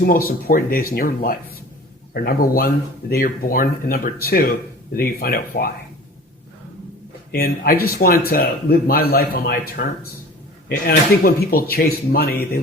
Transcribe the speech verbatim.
two most important days in your life are number one, the day you're born, and number two, the day you find out why. And I just wanted to live my life on my terms. And I think when people chase money, they